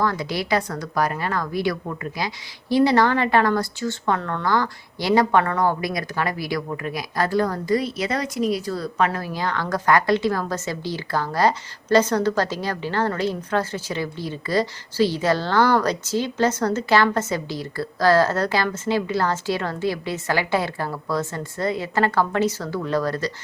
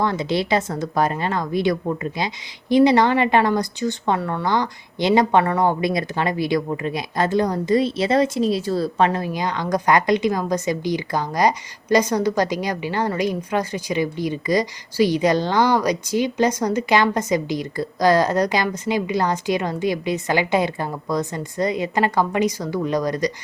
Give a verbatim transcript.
அந்த டேட்டாஸ் வந்து பாருங்கள், நான் வீடியோ போட்டிருக்கேன். இந்த நான் அட்டானமஸ் சூஸ் பண்ணோன்னா என்ன பண்ணணும் அப்படிங்கிறதுக்கான வீடியோ போட்டிருக்கேன். அதில் வந்து எதை வச்சு நீங்கள் சூ பண்ணுவீங்க, அங்கே ஃபேக்கல்ட்டி மெம்பர்ஸ் எப்படி இருக்காங்க, ப்ளஸ் வந்து பார்த்திங்க அப்படின்னா அதனுடைய இன்ஃப்ராஸ்ட்ரக்சர் எப்படி இருக்குது, ஸோ இதெல்லாம் வச்சு ப்ளஸ் வந்து கேம்பஸ் எப்படி இருக்குது, அதாவது கேம்பஸ்னால் எப்படி லாஸ்ட் இயர் வந்து எப்படி செலக்ட் ஆகிருக்காங்க பர்சன்ஸு, எத்தனை கம்பெனிஸ் வந்து உள்ளே வருது,